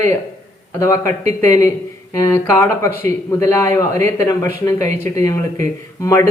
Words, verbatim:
അഥവാ കട്ടിത്തേന്, കാടപ്പക്ഷി മുതലായവ ഒരേ തരം ഭക്ഷണം കഴിച്ചിട്ട് ഞങ്ങൾക്ക് മടു